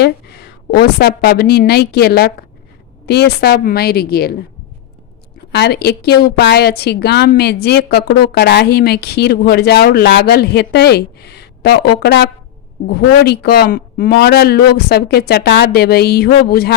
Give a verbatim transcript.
ओ सब पबनी नहीं केलक ते सब मर गेल। आब एके उपाय अछि, गाम में जे ककरो कड़ाही में खीर घोरजाउर लागल हेतै तो ओकरा घोरी क मरल लोग सबके चटा देबै। इहो बुझा